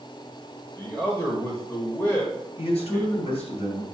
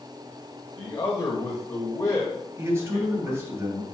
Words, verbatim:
The other with the whip. He had stood next to them